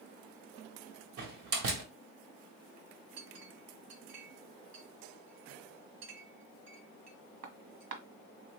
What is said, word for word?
(no speech)